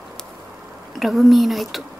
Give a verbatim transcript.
ラブミーナイト。